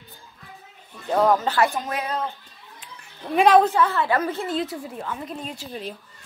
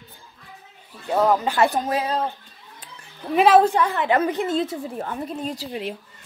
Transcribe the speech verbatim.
Yo, I'm gonna hide somewhere. I'm gonna wish I hide. I'm making a YouTube video. I'm making a YouTube video.